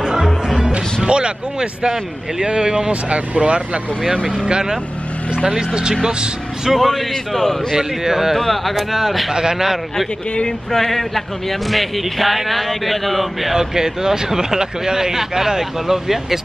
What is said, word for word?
Hola, ¿cómo están? El día de hoy vamos a probar la comida mexicana. ¿Están listos, chicos? ¡Súper listos! El día... Con toda, a ganar. A ganar. A, a que Kevin pruebe la comida mexicana de, de Colombia. Ok, entonces vamos a probar la comida mexicana de Colombia.